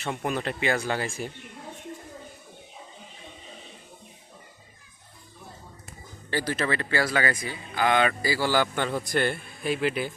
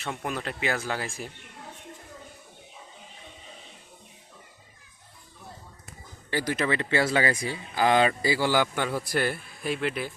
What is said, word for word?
সম্পূর্ণটা পেঁয়াজ লাগাইছি। এই দুইটা বেডে পেঁয়াজ লাগাইছি। আর এগুলো আপনার হচ্ছে এই বেডে